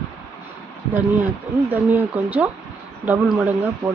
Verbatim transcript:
தனியா தனியா கொஞ்சம் டபுள் மடங்காக போடணும்.